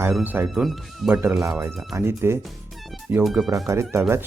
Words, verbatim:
बाहेरून साईडून बटर लावायचं आणि ते योग्य प्रकारे तव्यात